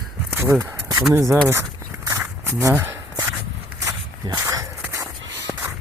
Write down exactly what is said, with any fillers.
Але вони зараз на як?